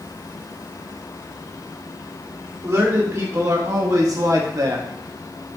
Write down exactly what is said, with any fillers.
Learned people are always like that.